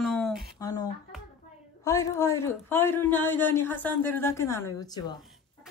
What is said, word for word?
の、あの、ファイルファイル、ファイルの間に挟んでるだけなのよ、うちは。